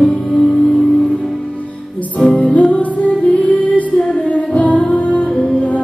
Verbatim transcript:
Los celos se visten de gala.